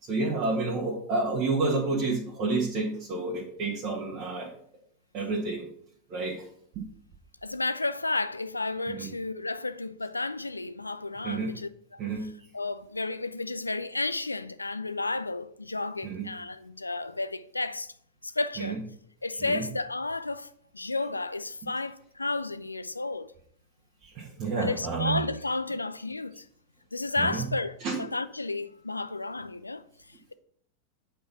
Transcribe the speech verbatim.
So yeah, I mean, ho- uh, yoga's approach is holistic, so it takes on uh, everything, right? As a matter of fact, if I were Mm-hmm. to refer to Patanjali Mahapuran, which is Mm-hmm. uh, very which which is very ancient and reliable yogic Mm-hmm. and uh, Vedic text scripture, Mm-hmm. it says the Mm-hmm. art of yoga is five thousand years old, and Yeah, it's I called the mean, fountain of youth. This is as per mm-hmm. Patanjali Mahapuran, you know.